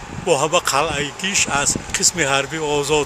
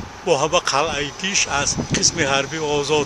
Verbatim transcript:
Bu hava Kal Aykiş az kısmi harbi ozod